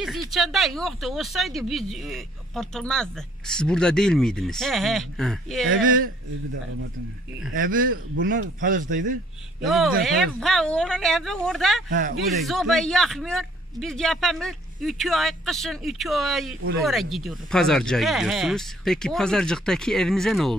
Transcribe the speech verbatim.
Biz içinde yoktu. Olsaydı biz kurtulmazdı. Siz burada değil miydiniz? He he. he. Evi bir dakika anlatayım. Evi bunlar Palas'taydı. Yok ev var. Onun evi orada. Ha, biz sobayı yakmıyor. Biz yapamıyoruz. Üç ay kışın üç ay oraya gidiyoruz. Pazarcığa gidiyorsunuz. He, he. Peki Pazarcık'taki evinize ne oldu?